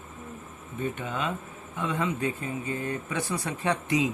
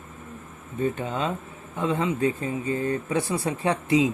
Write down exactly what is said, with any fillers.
बेटा अब हम देखेंगे प्रश्न संख्या तीन।